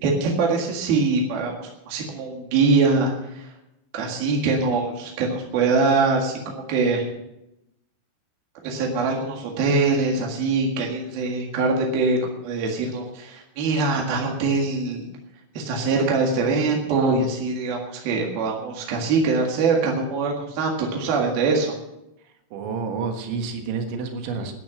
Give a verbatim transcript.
¿Qué te parece si pagamos así como un guía, así que nos, que nos pueda así como que reservar algunos hoteles, así que alguien se encargue que, como de decirnos, mira, tal hotel está cerca de este evento y así digamos que podamos que así quedar cerca, no movernos tanto, tú sabes de eso. Oh, oh, sí, sí, tienes, tienes mucha razón.